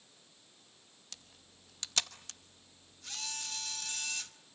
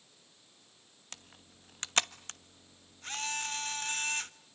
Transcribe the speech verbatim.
(no speech)